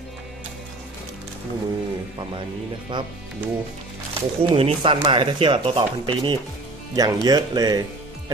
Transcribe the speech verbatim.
คู่มือประมาณนี้นะครับดูโอ้คู่มือนี่สั้นมากถ้าเทียบกับตัวต่อพันปีนี่อย่างเยอะเลย